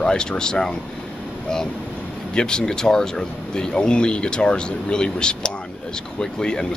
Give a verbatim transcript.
Iced Earth Sound. Um, Gibson guitars are the only guitars that really respond as quickly and with